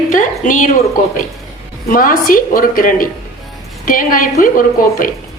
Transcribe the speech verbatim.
நீர் ஒரு கோப்பை, மாசி ஒரு கிரண்டி, தேங்காய் பூ ஒரு கோப்பை,